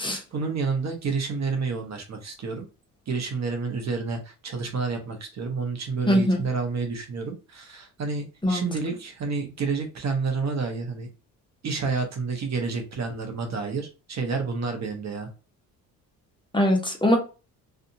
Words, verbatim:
Bunun yanında girişimlerime yoğunlaşmak istiyorum. Girişimlerimin üzerine çalışmalar yapmak istiyorum. Onun için Hı böyle hı. eğitimler almayı düşünüyorum. Hani Mantıklı. şimdilik hani gelecek planlarıma dair hani iş hayatındaki gelecek planlarıma dair şeyler bunlar benim de ya. Evet. Umarım